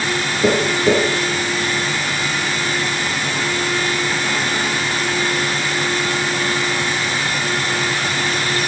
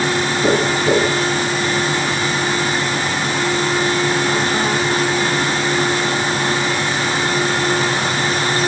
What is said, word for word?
(no speech)